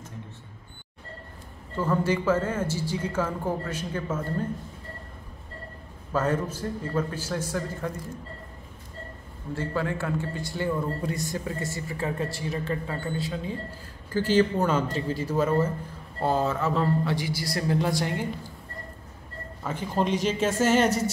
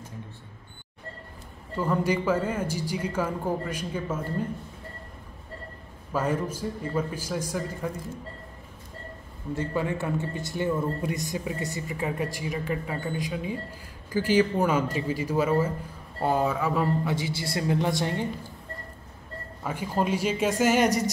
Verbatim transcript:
Thank you sir. तो हम देख पा रहे हैं अजीत जी के कान को ऑपरेशन के बाद में बाह्य रूप से, एक बार पिछला हिस्सा भी दिखा दीजिए। हम देख पा रहे हैं कान के पिछले और ऊपरी हिस्से पर किसी प्रकार का चीरा कटना का निशान नहीं है, क्योंकि ये पूर्ण आंतरिक विधि द्वारा हुआ है। और अब हम अजीत जी से मिलना चाहेंगे। आंखें खोल लीजिए। कैसे हैं अजीत जी?